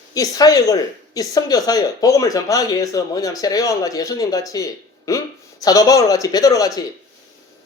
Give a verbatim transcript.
이 사역을, 이 선교 사역, 복음을 전파하기 위해서 뭐냐면 세례요한같이 예수님같이 응? 사도 바울같이 베드로같이